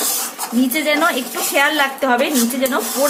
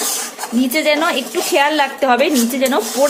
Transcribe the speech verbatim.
নিচে যেন একটু খেয়াল রাখতে হবে, নিচে যেন